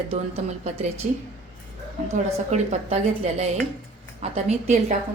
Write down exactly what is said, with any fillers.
दोन तमालपत्र्याची आणि थोडासा कढीपत्ता घेतलेला आहे. आता मी तेल टाकून